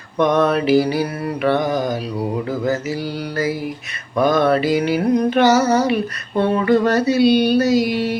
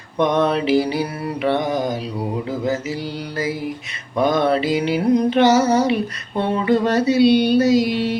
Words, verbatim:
வாடி நின்றால் ஓடுவதில்லை, வாடி நின்றால் ஓடுவதில்லை.